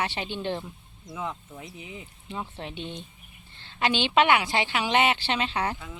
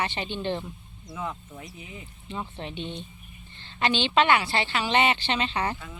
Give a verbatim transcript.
ใช้ดินเดิมงอกสวยดีงอกสวยดีอันนี้ป้าหลังใช้ครั้งแรกใช่ไหมคะครั้ง